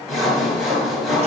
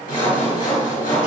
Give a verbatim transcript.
(no speech)